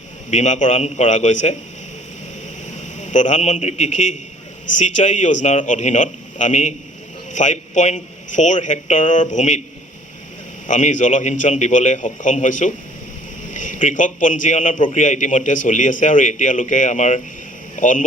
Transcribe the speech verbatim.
বীমাকৰণ কৰা গৈছে। প্ৰধানমন্ত্ৰী কৃষি সিঁচাই যোজনাৰ অধীনত আমি ফাইভ পইণ্ট ফ'ৰ হেক্টৰৰ ভূমিত আমি জলসিঞ্চন দিবলৈ সক্ষম হৈছোঁ। কৃষক পঞ্জীয়নৰ প্ৰক্ৰিয়া ইতিমধ্যে চলি আছে আৰু এতিয়ালৈকে আমাৰ